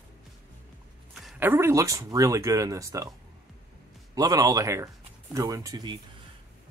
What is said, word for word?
Everybody looks really good in this, though. Loving all the hair. Go into the